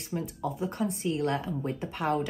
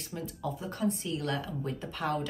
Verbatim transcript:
of the concealer and with the powder.